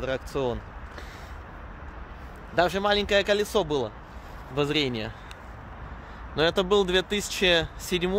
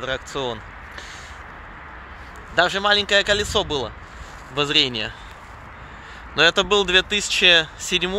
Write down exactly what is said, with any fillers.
Аттракцион. Даже маленькое колесо было обозрение. Но это был две тысячи седьмой.